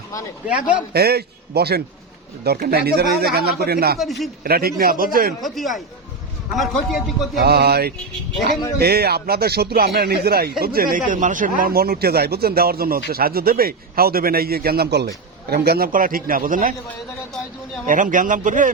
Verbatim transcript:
এই বসেন, দরকার নাই নিজেরা নিজে গান্দাম করেন না, এটা ঠিক না বুঝছেন? এই আপনাদের শত্রু আমরা নিজেরাই বুঝছেন, এই মানুষের মন উঠে যায় বুঝছেন, দেওয়ার জন্য হচ্ছে সাহায্য দেবে, হাও দেবে না এই যে গ্যাঞ্জাম করলে, এরকম গ্যাঞ্জাম করা ঠিক না বুঝেন না, এরকম গ্যাঞ্জাম করবে